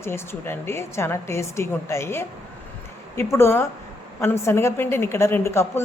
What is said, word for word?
చేసి చూడండి, చాలా టేస్టీగా ఉంటాయి. ఇప్పుడు మనం శనగపిండిని ఇక్కడ రెండు కప్పులు